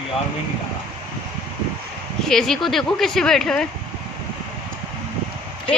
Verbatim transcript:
यार नहीं निकाला। शेजी को देखो कैसे बैठे हुए।